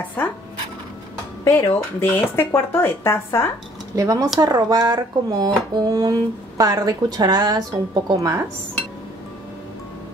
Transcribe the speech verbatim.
taza, pero de este cuarto de taza le vamos a robar como un par de cucharadas o un poco más.